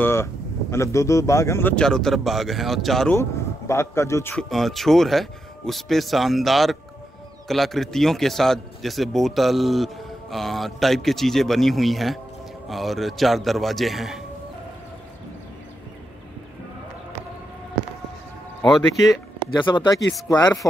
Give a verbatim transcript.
मतलब दो दो बाग है, मतलब चारों तरफ बाग है और चारों बाग का जो छोर है उस पे शानदार कलाकृतियों के साथ जैसे बोतल टाइप की चीज़ें बनी हुई हैं और चार दरवाजे हैं। और देखिए जैसा बताया कि स्क्वायर